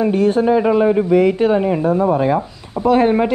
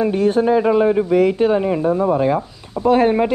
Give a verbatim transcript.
Decent ആയിട്ടുള്ള ഒരു wait തന്നെ ഉണ്ടെന്ന് പറയാം. അപ്പോൾ ഹെൽമെറ്റ്